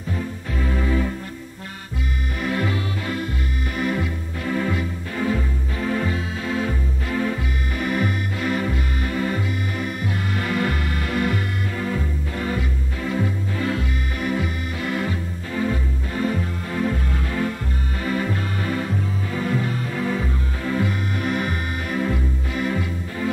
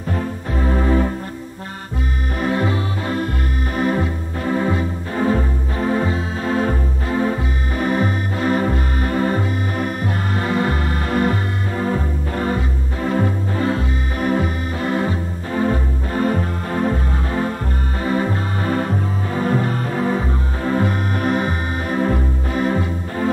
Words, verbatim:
(no speech)